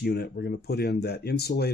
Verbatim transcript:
unit, we're going to put in that insulator